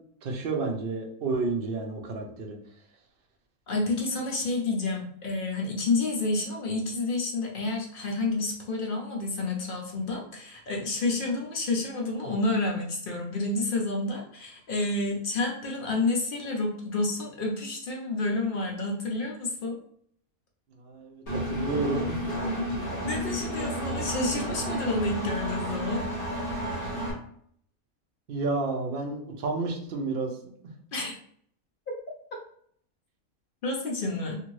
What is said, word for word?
taşıyor bence o oyuncu yani o karakteri. Ay peki sana şey diyeceğim. Ee, hani ikinci izleyişin ama ilk izleyişinde eğer herhangi bir spoiler almadıysan etrafından e, şaşırdın mı şaşırmadın mı onu öğrenmek istiyorum. Birinci sezonda e, Chandler'ın annesiyle Ro- Ross'un öpüştüğü bir bölüm vardı hatırlıyor musun? Aa, evet hatırlıyorum. Ne düşünüyorsun? Onu şaşırmış mıydın onu ilk gördüğün zaman? Ya ben utanmıştım biraz. Ross için mi?